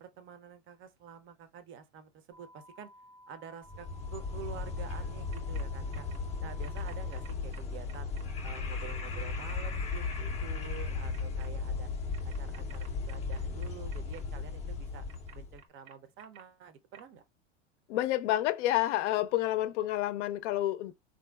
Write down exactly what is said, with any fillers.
pertemanan Kakak selama Kakak di asrama tersebut? Pasti kan ada rasa kekeluargaannya gitu ya kan, Kak. Nah, biasa ada nggak sih kayak kegiatan, eee, ngobrol-ngobrol malam sebelum tidur atau kayak ada acara-acara ibadah dulu, jadi kalian itu bisa bercengkerama bersama gitu, pernah nggak? Banyak banget ya, heeh, pengalaman-pengalaman kalau